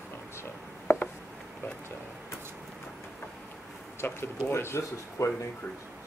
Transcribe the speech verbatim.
So, but uh, it's up to the boys. This is quite an increase.